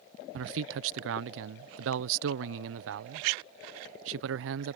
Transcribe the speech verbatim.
When her feet touched the ground again, the bell was still ringing in the valley. She put her hands up